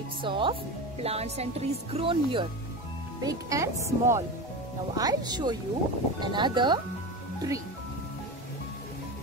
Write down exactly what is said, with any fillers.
types of plants and trees grown here, big and small. Now I'll show you another tree.